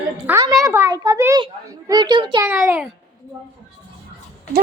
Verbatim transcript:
हाँ मेरे भाई का भी यूट्यूब चैनल है।